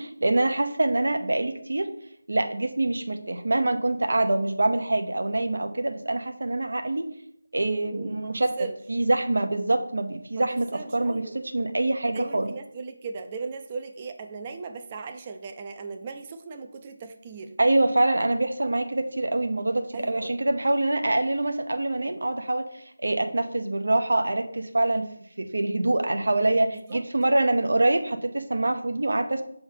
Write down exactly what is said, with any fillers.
لإن أنا حاسة إن أنا بقى لي كتير لأ، جسمي مش مرتاح، مهما كنت قاعدة ومش باعمل حاجة أو نايمة أو كده، بس أنا حاسة إن أنا عقلي آآ إمم، ما مشتت، في بيفصلش. زحمة بالضبط، ما بي في ما زحمة بيفصلش أفكار ما أيوه. بيفصلش من أي حاجة دايمًا في خالص. ناس تقول لِك كده، دايمًا الناس تقول لِك إيه، أنا نايمة بس عقلي شغال، أنا أنا دماغي سخنة من كتر التفكير. أيوه فعلًا أنا بيحصل معايا كده كتير أوي، الموضوع ده كتير أوي، عشان أيوه. كده باحاول إن أنا أقلله مثلًا قبل ما أنام، أقعد أحاول آآ أتنفس بالراحة، أركّز فعلًا في في الهدوء اللي حواليّا. جيت في بالضبط. مرة أنا من قريب حطيت السماعة في ودني وقعدت أس